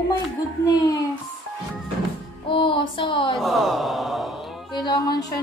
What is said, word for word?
Oh my goodness. Oh, sad. Aww. Kailangan siya